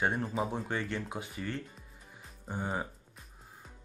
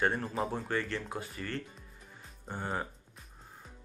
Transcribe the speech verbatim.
Salut, donc Marbo Gamecast T V. Euh,